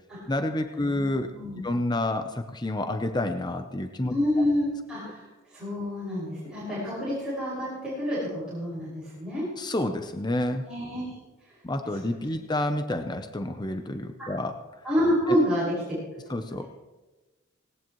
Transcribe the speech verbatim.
なるべくいろんな作品をあげたいなっていう気持ちもあるんでーん、あ、すけど。そうなんですね。やっぱり確率が上がってくるってことなんですね。そうですね。へえ。ま、あとはリピーターみたいな人も増えるというか、あ、ああ、ファえンができてくるってそうそう。ことです